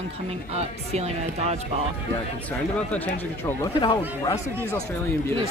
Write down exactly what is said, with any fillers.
coming up, stealing a dodgeball. Yeah, concerned about that change of control. Look at how aggressive these Australian beaters